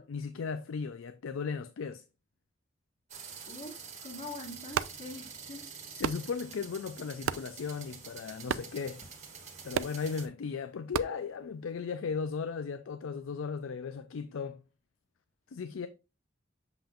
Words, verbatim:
Ni siquiera frío, ya te duelen los pies. Uf, ¿cómo aguantaste? Se supone que es bueno para la circulación y para no sé qué. Pero bueno, ahí me metí ya, porque ya, ya me pegué el viaje de dos horas, ya otras dos horas de regreso a Quito. Entonces dije,